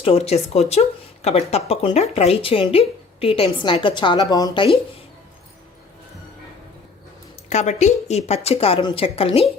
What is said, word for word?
Store చేసుకోవచ్చు. కాబట్టి తప్పకుండా ట్రై చేయండి. టీ టైమ్ స్నాక్గా చాలా బాగుంటాయి. కాబట్టి ఈ పచ్చి కారం చెక్కల్ని